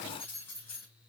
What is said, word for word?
(no speech)